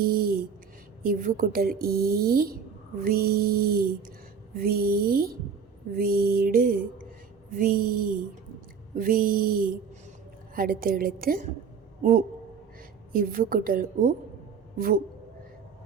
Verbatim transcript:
இவ்வு கூட்டல் ஈ வீ வீ வீடு வீ வீ. அடுத்த எழுத்து உ. இவ்வு கூட்டல் உ வு